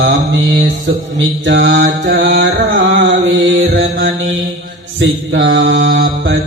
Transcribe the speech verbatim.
Amesu micacara wiremani sikap